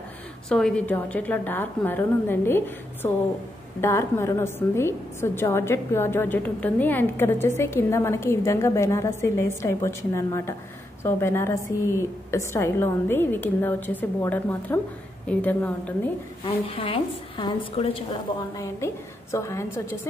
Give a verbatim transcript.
So ఇది జార్జెట్లో dark maroon ఉందండి. So dark maroon వస్తుంది. సో జార్జెట్ ప్యూర్ జార్జెట్ ఉంటుంది. అండ్ ఇక్కడ వచ్చేసి కింద మనకి ఈ విధంగా బెనారసీ లేస్ టైప్ వచ్చింది అనమాట. సో బెనారసీ స్టైల్లో ఉంది. ఇది కింద వచ్చేసి బోర్డర్ మాత్రం ఈ విధంగా ఉంటుంది. అండ్ హ్యాండ్స్ హ్యాండ్స్ కూడా చాలా బాగున్నాయండి. సో హ్యాండ్స్ వచ్చేసి